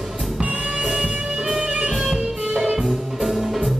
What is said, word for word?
(no speech)